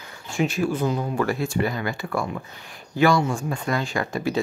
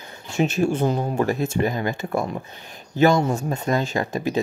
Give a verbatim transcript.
Çünki uzunluğun burada heç bir əhəmiyyəti qalmır. Yalnız məsələnin şərtdə bir də